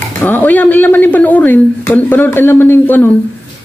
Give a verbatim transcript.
Ah, o yan, ilaman yung panoorin. Pan panood, ilaman yung kanon.